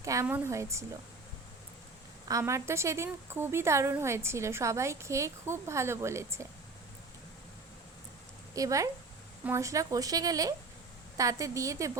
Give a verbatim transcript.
কেমন হয়েছিল? আমার তো সেদিন খুবই দারুণ হয়েছিল, সবাই খেয়ে খুব ভালো বলেছে। এবার মশলা কষে গেলে তাতে দিয়ে দেব